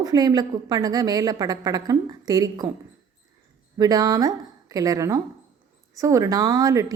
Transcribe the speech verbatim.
ஃப்ளேமில் குக் பண்ணுங்கள். மேலே படக் படக்குன்னு தெரிக்கும். விடாமல் கிளறணும். ஸோ ஒரு நாலு டீ